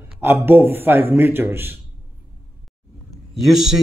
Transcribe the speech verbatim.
above five meters. You see